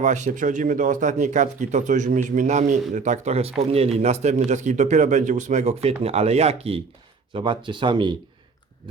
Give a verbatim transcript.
Właśnie, przechodzimy do ostatniej kartki, to co już myśmy nami tak trochę wspomnieli. Następny jazzkey dopiero będzie ósmego kwietnia, ale jaki? Zobaczcie sami.